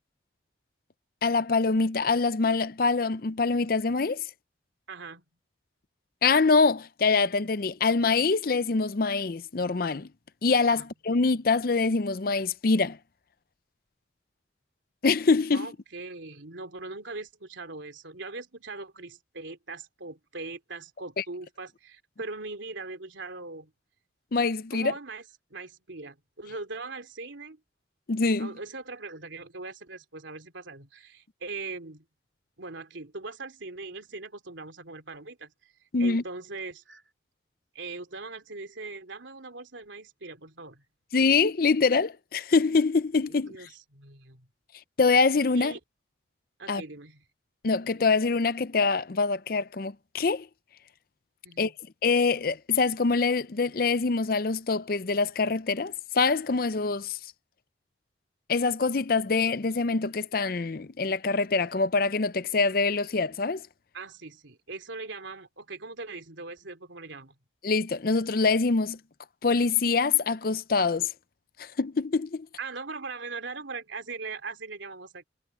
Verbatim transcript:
A la palomita, a las mal- palo- palomitas de maíz. Ajá. Ah, no, ya, ya te entendí. Al maíz le decimos maíz normal y a las Ah, palomitas le decimos maíz pira. ok, no, pero nunca había escuchado eso. Yo había escuchado crispetas, popetas, cotufas, pero en mi vida había escuchado, ¿Maíz pira? ¿cómo es maíz, maíz pira? O sea, ¿ustedes van al cine? Oh, Sí. esa es otra pregunta que, que voy a hacer después, a ver si pasa eso. Eh, bueno, aquí tú vas al cine y en el cine acostumbramos a comer palomitas. Ujú. Entonces, eh, ustedes van al cine y dicen, dame una bolsa de maíz pira, por favor. Sí, literal. Dios mío. Te voy a decir una. Y, ok, Ah, dime. no, que te voy a decir una que te va- vas a quedar como, ¿qué? Es, Ujú. eh, ¿sabes cómo le, de- le decimos a los topes de las carreteras? ¿Sabes? Como esos, esas cositas de, de cemento que están en la carretera, como para que no te excedas de velocidad, ¿sabes? Ah, sí, sí. Eso le llamamos. Ok, ¿cómo te le dicen? Te voy a decir después cómo le llamamos. Listo, nosotros le decimos policías acostados. Ah, no, pero para mí no es raro, pero así le, así le llamamos aquí.